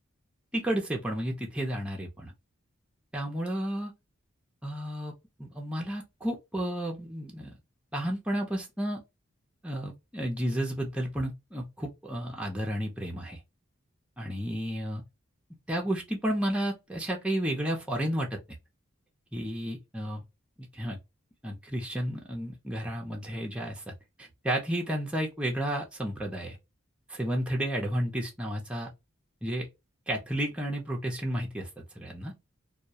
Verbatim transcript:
तिकडचे पण म्हणजे तिथे जाणारे पण. त्यामुळं अ, मला खूप अ, लहानपणापासून अ, जीससबद्दल पण अ, खूप अ, आदर आणि प्रेम आहे. आणि अ, त्या गोष्टी पण मला अशा काही वेगळ्या फॉरेन वाटत नाहीत, की अ, हां, अ, ख्रिश्चन अ, घरामध्ये ज्या असतात, त्यातही त्यांचा एक वेगळा संप्रदाय आहे. सेव्हन्थ डे एडव्हेंटिस्ट नावाचा म्हणजे कॅथलिक आणि प्रोटेस्टंट माहिती असतात सगळ्यांना.